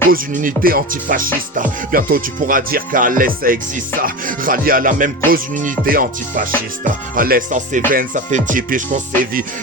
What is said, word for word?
pose une unité antifasciste. Bientôt tu pourras dire qu'à l'Est ça existe, ça. Rallié à la même cause, une unité antifasciste. À l'Est en Cévennes, ça fait dix piges qu'on sévit.